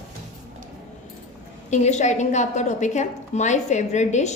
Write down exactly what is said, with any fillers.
English writing का आपका topic है माय फेवरेट डिश